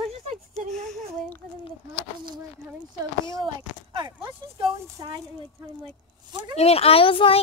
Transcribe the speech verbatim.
We were just like sitting out here waiting for them to come, and they weren't coming, so we were like, alright, let's just go inside and like tell them like, we're gonna. You mean I was like.